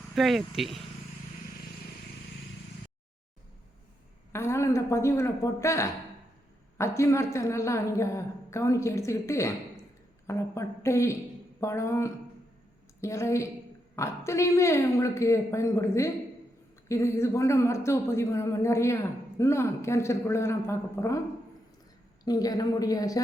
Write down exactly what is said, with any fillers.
இப்போ எத்தி அதனால் இந்த பதிவில் போட்டால் அத்தி மரத்தை நல்லா நீங்கள் கவனித்து எடுத்துக்கிட்டு அதில் பட்டை பழம் இலை அத்தனையுமே உங்களுக்கு பயன்படுது. இது இது போன்ற மருத்துவ பதிவு நம்ம நிறையா இன்னும் கேன்சருக்குள்ளே தான் பார்க்க போகிறோம். நீங்கள் நம்முடைய